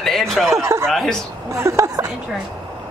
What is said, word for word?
The intro out, right? What is the intro?